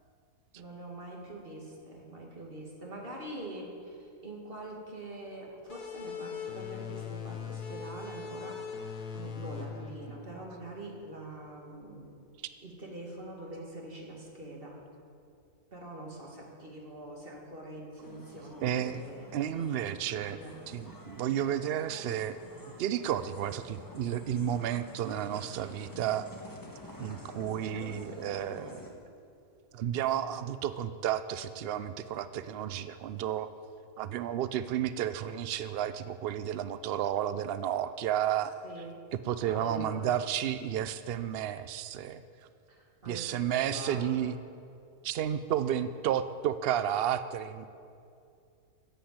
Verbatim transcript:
Non ne ho mai più viste, mai più viste. Magari in qualche, forse ne passa da vista in qualche ospedale ancora, non la pillina, però magari la, il telefono dove inserisci la scheda, però non so se è attivo, se è ancora in E, funzione, e invece se... ti voglio vedere se ti ricordi qual è stato il, il- il momento nella nostra vita in cui eh, abbiamo avuto contatto effettivamente con la tecnologia, quando abbiamo avuto i primi telefonini cellulari tipo quelli della Motorola, della Nokia, che Sì, potevano quello, mandarci gli S M S, gli anche S M S qua. di centoventotto caratteri,